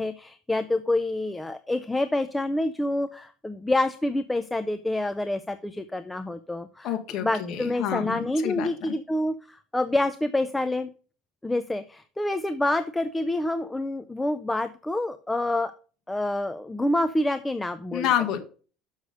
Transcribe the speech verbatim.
है या तो कोई अ, एक है पहचान में जो ब्याज पे भी पैसा देते हैं अगर ऐसा तुझे करना हो तो। ओके, बाकी ओके। तो मैं हाँ, सलाह नहीं सही दूँगी बात है। कि तू अ, ब्याज पे पैसा ले, वैसे। तो वैसे बात करके भी हम उन वो बात को अ अ, घुमा-फिरा के ना बोल ना बोल सकते।